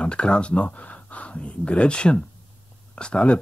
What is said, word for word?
Kranz, no, Gretchen, stále